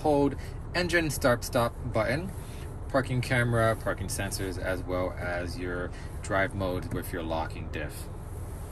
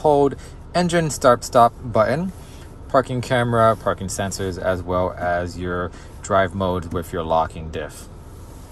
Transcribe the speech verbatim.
hold engine start-stop button, parking camera, parking sensors, as well as your drive mode with your locking diff.